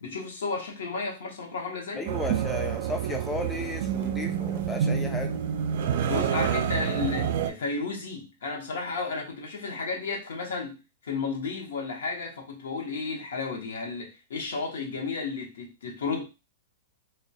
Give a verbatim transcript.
بتشوف الصور شكل الميه في مرسى مطروح عامله ازاي؟ ايوه شا- صافيه خالص ونضيفه ما فيهاش اي حاجه. بص عارف انت ال- الفيروزي، انا بصراحه أو- انا كنت بشوف الحاجات ديت في مثلا في المالديف ولا حاجه، فكنت بقول ايه الحلاوه دي، هل ايه الشواطئ الجميله اللي ت- ت- ترد